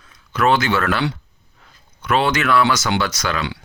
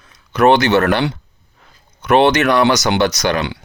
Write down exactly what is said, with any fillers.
குரோதி வருடம் குரோதி நாம சம்பத்சரம்